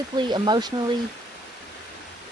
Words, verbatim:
physically, emotionally,